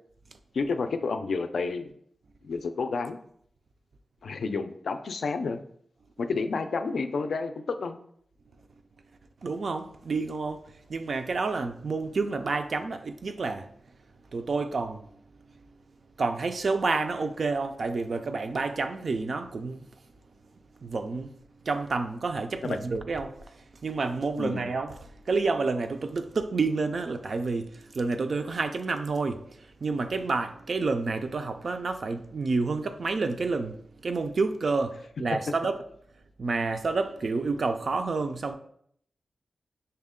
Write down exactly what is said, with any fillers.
chứ không phải cái của ông vừa tiền vừa sự cố gắng, dùng trống chút xém nữa. Mà cái điểm ba trống thì tôi ra cũng tức không? Đúng không? Điên không? Nhưng mà cái đó là môn trước là ba chấm đó, ít nhất là tụi tôi còn còn thấy số ba nó ok không? Tại vì về các bạn ba chấm thì nó cũng vẫn trong tầm có thể chấp nhận được cái không? Nhưng mà môn lần này không? Cái lý do mà lần này tôi, tôi tức tức điên lên á là tại vì lần này tôi tôi có hai chấm năm thôi. Nhưng mà cái bài cái lần này tôi tôi học á nó phải nhiều hơn gấp mấy lần cái lần cái môn trước cơ là startup, mà startup kiểu yêu cầu khó hơn, xong